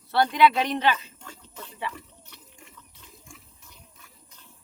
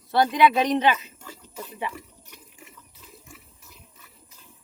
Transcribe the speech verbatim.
શાંતિ રાખ, ગળીને રાખ. પછી જા.